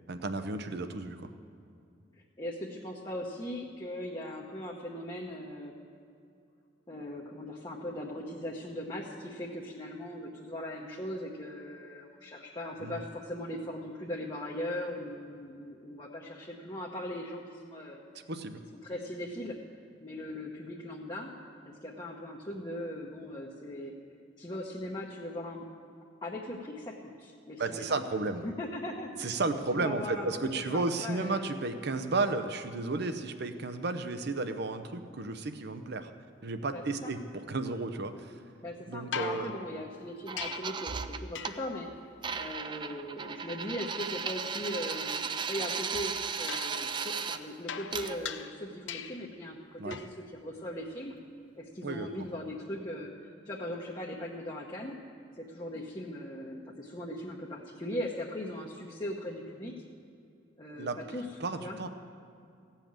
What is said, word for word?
Enfin, tu en as vu un, tu les as tous vus, quoi. Et est-ce que tu penses pas aussi qu'il y a un peu un phénomène, heu heu, comment dire ça? Un peu d'abrutisation de masse qui fait que finalement on veut tous voir la même chose et qu'on cherche pas on fait pas forcément l'effort non plus d'aller voir ailleurs ou ou on va pas chercher plus loin, à part les gens qui sont, heu, C'est possible. qui sont très cinéphiles, mais le le public lambda, est-ce qu'il y a pas un peu un truc de, bon, heu, c'est tu vas au cinéma, tu veux voir un avec le prix que ça coûte, le Bah, c'est ça le cinéma. problème. C'est ça le problème, en fait, parce que tu vas au cinéma, tu payes quinze balles, je suis désolé, si je paye quinze balles, je vais essayer d'aller voir un truc que je sais qui va me plaire. Je vais pas Bah, c'est ça. tester pour quinze euros, tu vois? Bah, c'est ça. Donc Alors après, heu bon, il y a aussi les films à la télé que que tu vois plus tard, mais heu, je me dis: «Est-ce que c'est pas aussi, heu» tu vois, il y a un côté, heu, ceux enfin, le le côté, heu, ceux qui font les films et puis il y a un côté Ouais. aussi ceux qui reçoivent les films. Est-ce qu'ils Oui, ont bien envie de sûr. voir des trucs, heu, tu vois, par exemple, je sais pas, les Palmes d'or à Cannes, c'est toujours des films, heu, enfin, c'est souvent des films un peu particuliers. Est-ce qu'après ils ont un succès auprès du public? Heu, La pas tous, plupart tu du vois? temps.